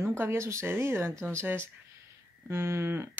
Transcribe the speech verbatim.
nunca había sucedido. Entonces, mmm,